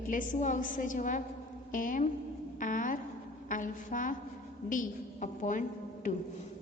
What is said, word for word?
એટલે શું આવશે જવાબ? M R alpha D upon two.